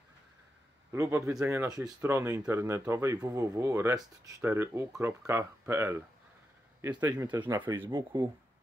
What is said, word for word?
lub odwiedzenie naszej strony internetowej w w w kropka rest cztery u kropka p l. Jesteśmy też na Facebooku.